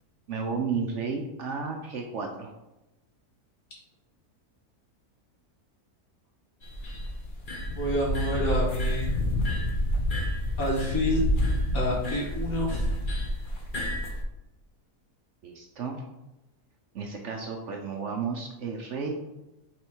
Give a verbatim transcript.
Muevo mi rey a G cuatro. Voy a mover a mi alfil a E uno. Listo. En este caso, pues movamos el rey